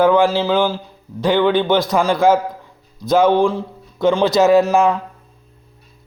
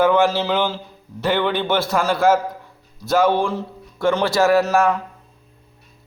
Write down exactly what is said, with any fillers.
सर्वांनी मिळून दहिवडी बस स्थानकात जाऊन कर्मचाऱ्यांना